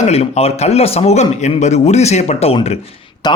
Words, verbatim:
அவர் கள்ளர் சமூகம் என்பது உறுதி செய்யப்பட்ட ஒன்று.